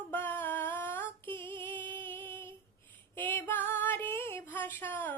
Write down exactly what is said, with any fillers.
বাকি এবারে ভাষা